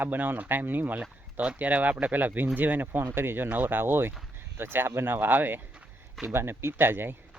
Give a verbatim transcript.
ચા બનાવવાનો ટાઈમ નહીં મળે. તો અત્યારે હવે આપણે પહેલાં ભીંજીભાઈને ફોન કરીએ, જો નવરા હોય તો ચા બનાવવા આવે, એ બાને પીતા જાય.